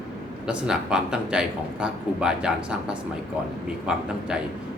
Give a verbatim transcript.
ลักษณะความตั้งใจของพระครูบาอาจารย์สร้างพระสมัยก่อนมีความตั้งใจ